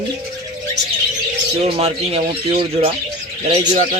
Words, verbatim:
Pure marking এবং pure জোড়া। যারা এই জোড়াটা